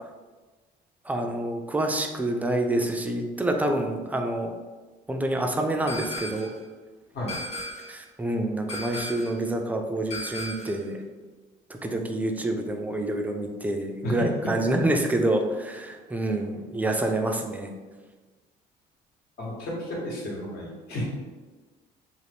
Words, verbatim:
あの、詳しくないですし、ただ多分、あの、本当に浅めなんですけど、はい。うん、なんか毎週乃木坂工事中見て、時々 YouTube でもいろいろ見てぐらいの感じなんですけど、うん、癒されますね。あの、キャピキャピしてるのがいい。